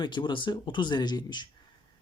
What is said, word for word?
ki burası otuz dereceymiş.